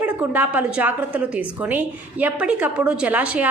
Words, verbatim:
పడకుండా పలు జాగ్రత్తలు తీసుకొని ఎప్పటికప్పుడు జలాశయాలు